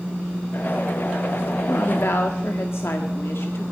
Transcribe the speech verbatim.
On the ballot for head side of the issue